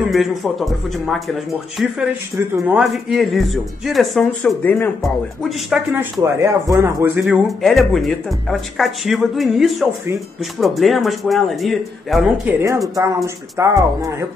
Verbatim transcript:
O mesmo fotógrafo de Máquinas Mortíferas, Distrito nove e Elysium. Direção do seu Damien Power. O destaque na história é a Vanna Rose Liu. Ela é bonita, ela te cativa do início ao fim, dos problemas com ela ali, ela não querendo estar lá no hospital, na